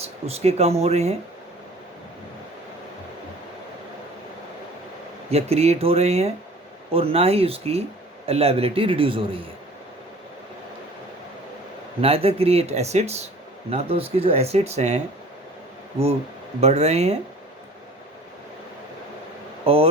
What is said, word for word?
उसके काम हो रहे हैं या क्रिएट हो रहे हैं, और ना ही उसकी लायबिलिटी रिड्यूस हो रही है। नाइदर क्रिएट एसेट्स, ना तो उसके जो एसेट्स हैं वो बढ़ रहे हैं और